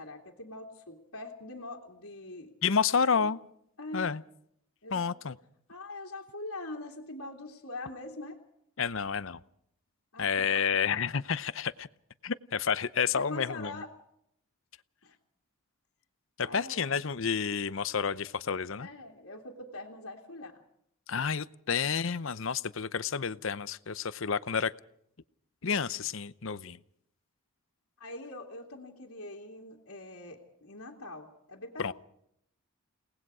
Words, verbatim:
Caraca, Timbaútsu, perto de, Mo- de, E de Mossoró. Mossoró. É, É, exato. pronto. Ah, eu já fui lá nessa Timbaútsu, é a mesma, é? É não, é não. Ah, não. É, é, pare- é só Porque o mesmo Mossoró, nome. É ah, pertinho, né, é. de, de Mossoró de Fortaleza, né? É, eu fui pro Termas, aí fui lá. Ah, e o Termas. Nossa, depois eu quero saber do Termas. Eu só fui lá quando era criança, assim, novinho. Aí eu, eu também queria ir é, em Natal. É bem perto. Pronto.